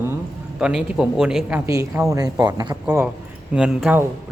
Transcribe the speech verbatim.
ตอนนี้ที่ผมโอน เอ็กซ์ อาร์ พี เข้าในปอร์ตนะครับก็เงินเข้า